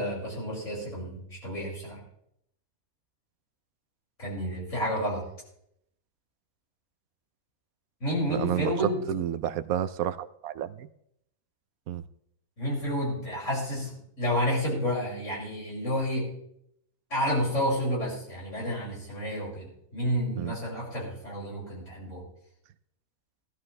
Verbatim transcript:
بس امور سياسي كان مش طبيعي بصراحه. كان في حاجه غلط. مين لا، مين انا الماتشات فيرود اللي بحبها الصراحه مع الاهلي. مم. مين فيرود حاسس لو هنحسب يعني اللي هو ايه اعلى مستوى وصل له، بس يعني بعيدا عن الاستمراريه وكده، مين مم. مثلا اكتر فراوده ممكن تحبه؟